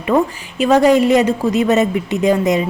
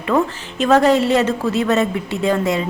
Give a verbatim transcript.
ಇವಾಗ ಇಲ್ಲಿ ಅದು ಕುದಿ ಬರಕ್ಕೆ ಬಿಟ್ಟಿದೆ ಒಂದೆರಡು